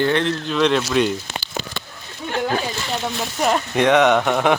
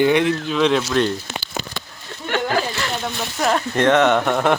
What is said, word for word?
எழுதி பாரு எப்படி. யா